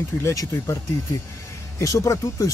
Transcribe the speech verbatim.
illecito ai partiti e soprattutto il